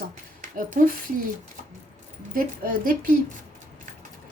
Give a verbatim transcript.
euh, conflit, dé, euh, dépit,